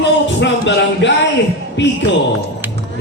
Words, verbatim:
From Barangay Pico.